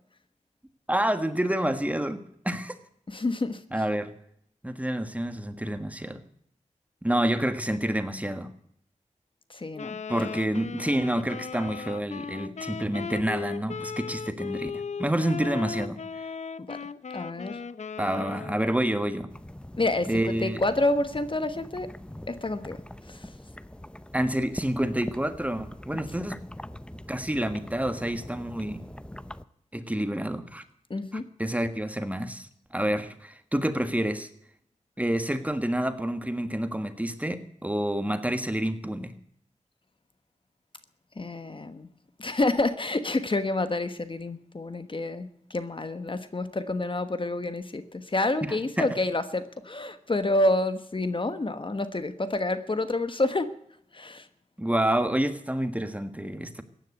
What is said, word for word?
Ah, sentir demasiado. A ver, no tener emociones o sentir demasiado. No, yo creo que sentir demasiado. Sí, no. Porque sí, no, creo que está muy feo el, el simplemente nada, ¿no? Pues qué chiste tendría. Mejor sentir demasiado. Vale, a ver. Va, va, va. A ver, voy yo, voy yo. Mira, el cincuenta y Eh, cuatro por ciento de la gente está contigo. en serio, cincuenta y cuatro. Bueno, esto es casi la mitad, o sea, ahí está muy equilibrado. Ujú. Pensaba que iba a ser más. A ver, ¿tú qué prefieres? Eh, ¿ser condenada por un crimen que no cometiste o matar y salir impune? Eh, Yo creo que matar y salir impune, qué, qué mal. Así como estar condenado por algo que no hiciste. Si es algo que hice, ok, lo acepto. Pero si no, no, no estoy dispuesta a caer por otra persona. Wow, oye, esto está muy interesante. Esto